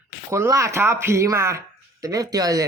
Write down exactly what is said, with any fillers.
คนล่าท้าผีมาแต่ไม่เจอเลย